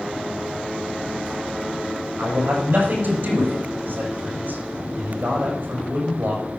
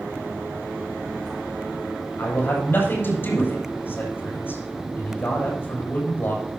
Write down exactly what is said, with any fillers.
I will have nothing to do with it, said the prince, and he got up from the wooden block